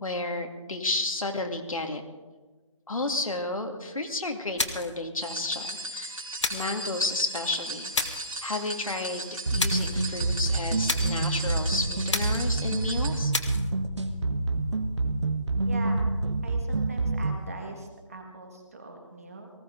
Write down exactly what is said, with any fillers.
where they sh- suddenly get it. Also, fruits are great for digestion, mangoes especially. Have you tried using fruits as natural sweeteners in meals? Yeah, I sometimes add diced apples to oatmeal.